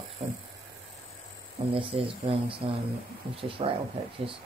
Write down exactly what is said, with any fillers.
And this is doing some British Rail coaches.